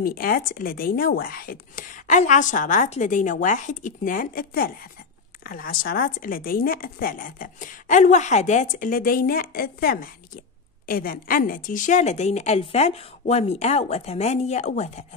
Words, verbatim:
مئات لدينا واحد. العشرات لدينا واحد، اثنان، ثلاثة. العشرات لدينا ثلاثة. الوحدات لدينا ثمانية. إذن النتيجة لدينا ألفان ومئة وثمانية وثلاثين.